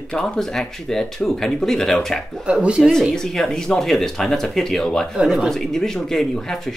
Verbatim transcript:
God was actually there too. Can you believe that, old chap? Uh, was he really? Is he here? He's not here this time. That's a pity, old wife. Oh, no, of course, in the original game, you have to